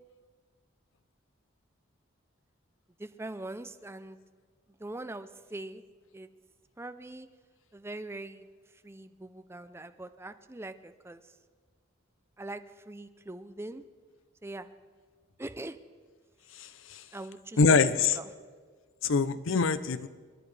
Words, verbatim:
different ones, and the one I would say it's probably a very very free boo gown that I bought. I actually like it because I like free clothing. So yeah, I would choose the boo Nice. gown. So being married to a